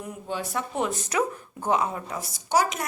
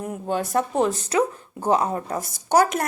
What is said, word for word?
was supposed to go out of Scotland